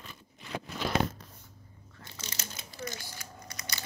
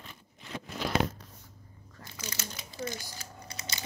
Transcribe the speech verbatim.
Crack open it first.